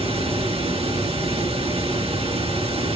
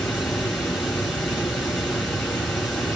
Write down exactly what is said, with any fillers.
(no speech)